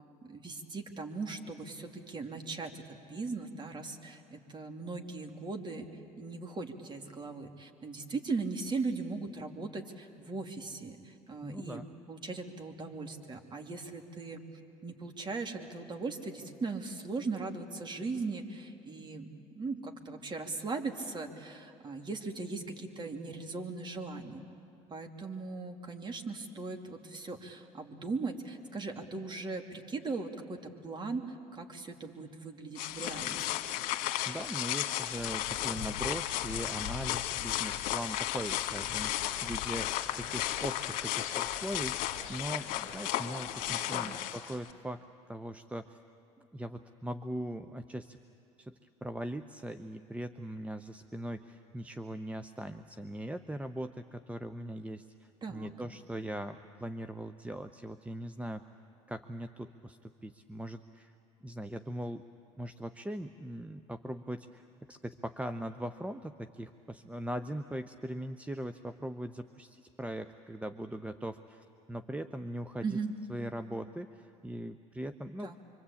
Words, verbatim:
вести к тому, чтобы все-таки начать этот бизнес, да, раз это многие годы не выходит у тебя из головы. Действительно, не все люди могут работать в офисе э, Ну и да. получать от этого удовольствие. А если ты не получаешь от этого удовольствия, действительно сложно радоваться жизни и ну, как-то вообще расслабиться, а, если у тебя есть какие-то нереализованные желания. Поэтому, конечно, стоит вот все обдумать. Скажи, а ты уже прикидывал вот какой-то план, как все это будет выглядеть в реальности? Да, у меня есть уже такой наброс и анализ, бизнес-план такой, скажем, в виде таких общих каких-то условий. Но, знаешь, меня вот очень сильно беспокоит факт того, что я вот могу отчасти все-таки провалиться, и при этом у меня за спиной ничего не останется. Ни этой работы, которая у меня есть, ни Так. то, что я планировал делать. И вот я не знаю, как мне тут поступить. Может, не знаю, я думал, может вообще м, попробовать, так сказать, пока на два фронта таких, пос- на один поэкспериментировать, попробовать запустить проект, когда буду готов, но при этом не уходить от Мгм. своей работы, и при этом, ну, Так.